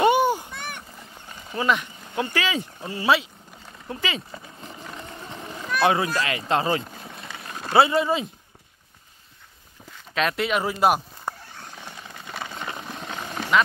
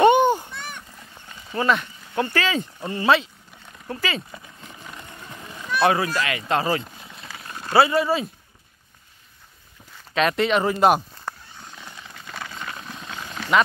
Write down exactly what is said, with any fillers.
Ô, muốn nè, công tiên, on mấy, công tiên. Ôi run tại, tao run, run run run. Cái tí ở run đó.